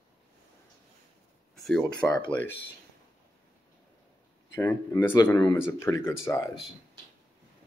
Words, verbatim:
It's the old fireplace. Okay, and this living room is a pretty good size.